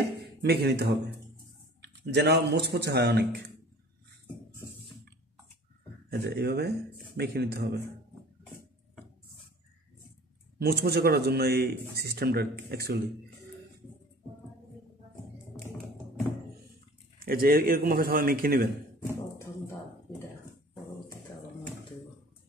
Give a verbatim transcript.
মেখে নিতে হবে যেন মুচমুচে হয় অনেক। এটা এইভাবে মেখে নিতে হবে মুচমুচে করার জন্য এই সিস্টেমটা অ্যাকচুয়ালি। এই যে এরকমভাবে সবাই মেখে নেবেন।